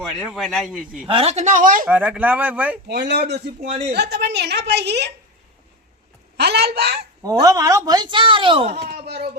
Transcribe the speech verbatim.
પોણે બનાવીએ છીએ હરક ના હોય હરક ના હોય ભાઈ પોણલા ડોસી પોણી તો તમે નેના ભાઈ હલાલ બા ઓ મારો ભાઈ ચાર્યો હા બરોબર